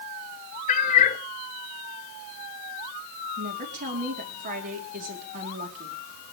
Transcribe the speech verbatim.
Never tell me that Friday isn't unlucky.